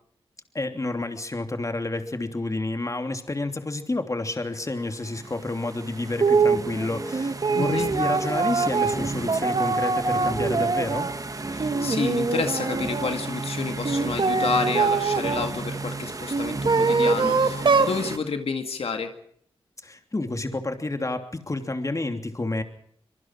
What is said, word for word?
È normalissimo tornare alle vecchie abitudini, ma un'esperienza positiva può lasciare il segno se si scopre un modo di vivere più tranquillo. Vorresti ragionare insieme su soluzioni concrete per cambiare davvero? Sì, mi interessa capire quali soluzioni possono aiutare a lasciare l'auto per qualche spostamento quotidiano. Da dove si potrebbe iniziare? Dunque, si può partire da piccoli cambiamenti come